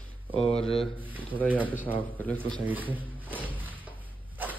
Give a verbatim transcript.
और थोड़ा यहाँ पे साफ कर लो इसको साइड से।